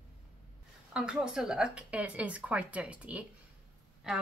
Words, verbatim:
On closer look, it is quite dirty. Um,